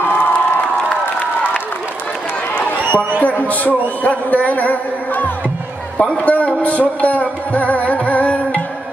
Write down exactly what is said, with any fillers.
Pakan sukan dana, pangtam sutam dana.